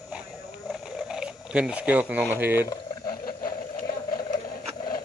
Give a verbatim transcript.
Pin the skeleton on the head.